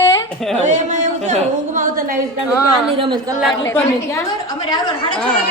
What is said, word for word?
એમાં એવું છે ઊંઘમાં ઉતર આવી કારણ કે ક્યાંની રમેશ કલાક ઉપર ને ક્યાં અમારે